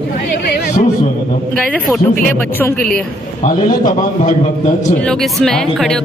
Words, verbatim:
guys ये photo के लिए, बच्चों के लिए लोग इसमें खड़े